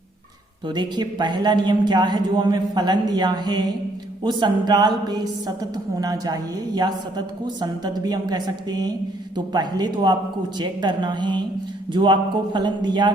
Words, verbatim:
तो देखिए पहला नियम क्या है, जो हमें फलन दिया है उस अंतराल पे सतत होना चाहिए, या सतत को संतत भी हम कह सकते हैं। तो पहले तो आपको चेक करना है जो आपको फलन दिया